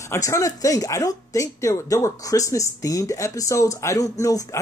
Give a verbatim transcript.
I'm trying to think. I don't think there were, there were Christmas themed episodes. I don't know if, I